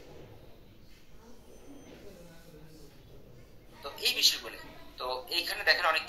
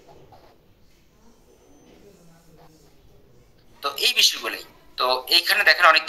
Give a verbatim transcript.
তো এই বিষয়গুলোই। তো এইখানে দেখেন অনেক